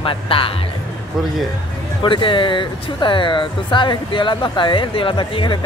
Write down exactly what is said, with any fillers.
matar. ¿Por qué? Porque, chuta, tú sabes que estoy hablando hasta de él, estoy hablando aquí en el